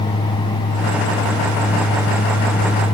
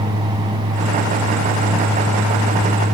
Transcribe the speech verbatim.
(no speech)